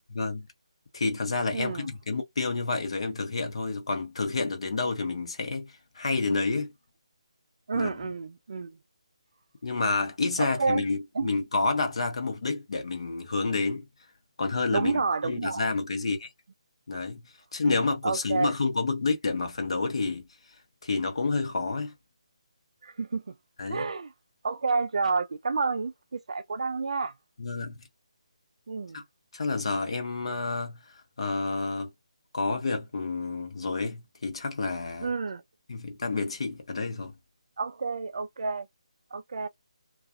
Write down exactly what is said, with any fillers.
Vâng. Thì thật ra là em cứ Ừm. định cái mục tiêu như vậy rồi em thực hiện thôi, rồi còn thực hiện được đến đâu thì mình sẽ hay đến đấy ấy. Ừm, Đấy. ừm, ừm. Nhưng mà ít Ô ra kê. thì mình mình có đặt ra cái mục đích để mình hướng đến, còn hơn là Đúng mình rồi, đúng không đặt rồi. ra một cái gì hết. Đấy, chứ nếu mà Ừm, cuộc ô sống kê. mà không có mục đích để mà phấn đấu thì thì nó cũng hơi khó ấy. Đấy. Ô kê, rồi, chị cảm ơn những chia sẻ của Đăng nha. Vâng ạ. Ừm. Chắc chắc là giờ em, ơ, ờ, có việc, ừm, rồi ấy, thì chắc là Ừm. em phải tạm biệt chị ở đây rồi. Ô kê, ô kê, ô kê.